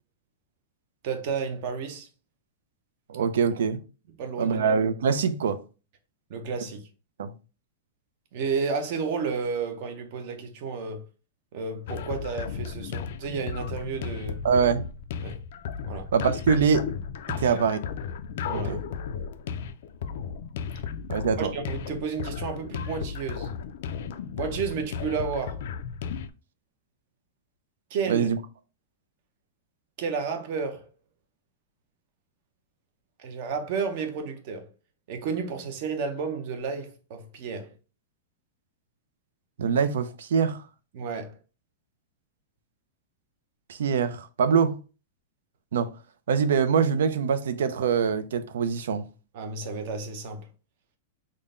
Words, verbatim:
Tata in Paris, Ok, ok. pas le droit Ah de bah, dire. euh, classique, quoi. Le classique. Et assez drôle euh, quand il lui pose la question euh, euh, pourquoi t'as fait ce son. Tu sais, il y a une interview de. Ah ouais. Ouais, voilà. Bah, parce que les... T'es à Paris. Voilà. Vas-y, à Moi, toi. j'ai envie de te poser une question un peu plus pointilleuse. Pointilleuse, mais tu peux l'avoir. Vas-y, Quel, dis-moi. quel rappeur, rappeur mais producteur, est connu pour sa série d'albums The Life of Pierre? The Life of Pierre. Ouais. Pierre. Pablo? Non. Vas-y, ben, moi, je veux bien que tu me passes les quatre, euh, quatre propositions. Ah, mais ça va être assez simple.